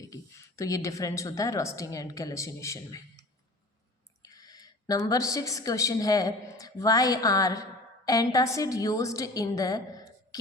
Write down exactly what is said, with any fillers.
तो ये डिफरेंस होता है रस्टिंग एंड कैल्सिनेशन में। नंबर सिक्स क्वेश्चन है, Y are antacid used in the